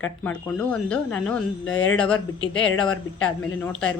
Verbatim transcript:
Cut ಮಾಡಿಕೊಂಡು ಒಂದು ನಾನು ಒಂದು ಎರಡು ಅವರ್ ಬಿಟ್ಟಿದ್ದೆ. ಎರಡು ಅವರ್ ಬಿಟ್ಟಾದಮೇಲೆ ನೋಡ್ತಾ ಇರ್ಬೋದು